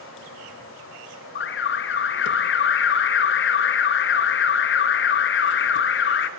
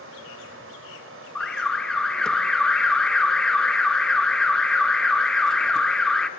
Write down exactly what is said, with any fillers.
(no speech)